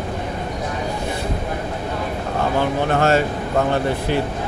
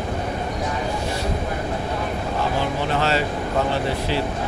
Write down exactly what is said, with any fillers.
আমার মনে হয় বাংলাদেশি